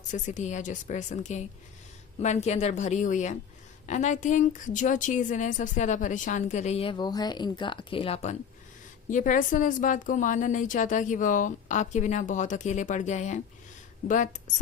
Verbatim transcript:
Toxicity है जिस person के मन के अंदर भरी हुई है। एंड आई थिंक जो चीज इन्हें सबसे ज्यादा परेशान कर रही है वो है इनका अकेलापन। ये पर्सन इस बात को मानना नहीं चाहता कि वो आपके बिना बहुत अकेले पड़ गए हैं, बट